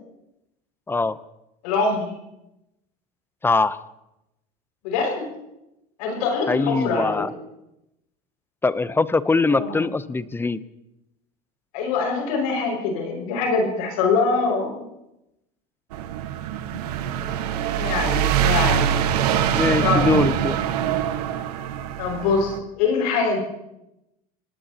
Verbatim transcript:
اه العمر. صح. بجد انا كنت اقول لك الحفره على ايوه. فكره. طب الحفرة كل ما اه بتنقص بتزيد. ايوه انا فاكره ان هي حاجه كده، يعني في حاجه بتحصل لها. يعني يعني ماشي، طب دورك. طب بص، ايه الحاجه